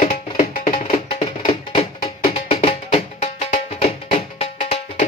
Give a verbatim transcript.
(no speech)